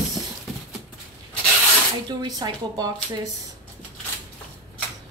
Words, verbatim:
I do recycle boxes.